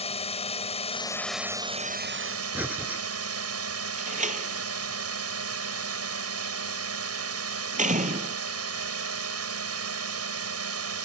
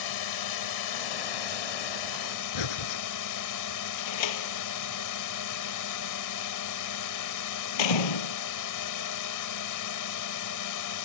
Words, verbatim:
(no speech)